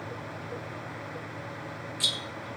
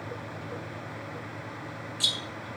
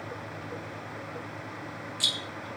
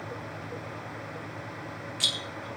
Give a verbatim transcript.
(no speech)